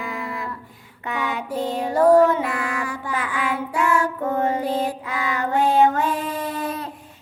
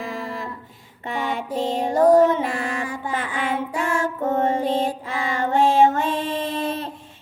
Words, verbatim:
katiluna paan tekulit awewe